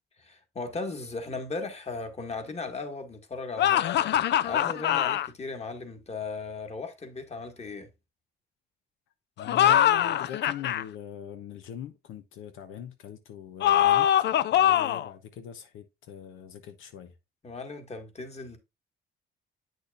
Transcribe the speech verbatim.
معتز، احنا امبارح آه، كنا قاعدين على القهوة بنتفرج على الماتش. قعدنا نرن عليك كتير يا معلم. انت روحت البيت عملت ايه؟ انا رجعت من ال- من الجيم، كنت تعبان، كلت ونمت، وبعد كده صحيت، آه، ذاكرت شويه. يا معلم انت بتنزل